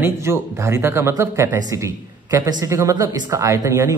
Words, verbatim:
यानी जो धारिता का मतलब कैपेसिटी, कैपेसिटी का मतलब इसका आयतन यानी